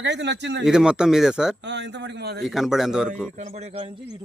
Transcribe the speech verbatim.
ఇది మొత్తం మీదే సార్? ఈ కనపడేంత వరకు